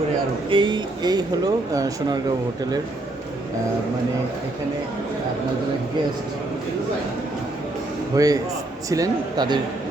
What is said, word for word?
এই এই হলো সোনারগাঁও হোটেলের মানে এখানে আপনাদের গেস্ট হয়েছিলেন তাদের